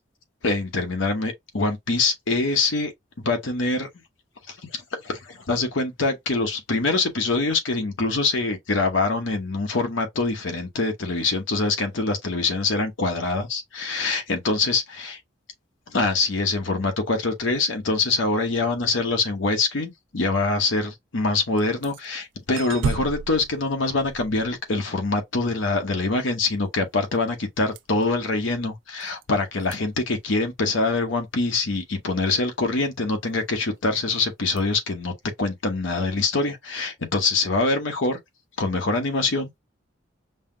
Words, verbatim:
en terminarme One Piece. Ese va a tener, haz de cuenta que los primeros episodios que incluso se grabaron en un formato diferente de televisión, tú sabes que antes las televisiones eran cuadradas, entonces así es, en formato cuatro tres, entonces ahora ya van a hacerlos en widescreen, ya va a ser más moderno, pero lo mejor de todo es que no nomás van a cambiar el, el formato de la, de la imagen, sino que aparte van a quitar todo el relleno para que la gente que quiere empezar a ver One Piece y, y ponerse al corriente no tenga que chutarse esos episodios que no te cuentan nada de la historia. Entonces se va a ver mejor, con mejor animación,